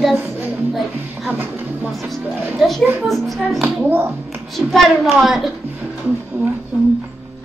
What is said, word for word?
does like have more subscribers. Does she have more subscribers? Well, she better not.